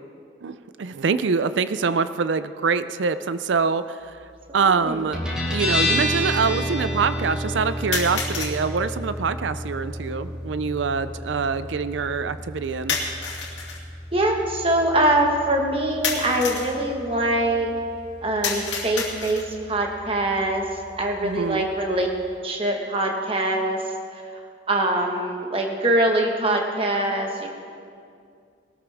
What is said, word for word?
Thank you. Uh, Thank you so much for the great tips. And so, um, you know, you mentioned uh, listening to podcasts. Just out of curiosity, uh, what are some of the podcasts you're into when you uh, t- uh, getting your activity in? Yeah, so uh, for me, I really like um, faith-based podcasts. I really like Hmm. relationship podcasts, um, like girly podcasts.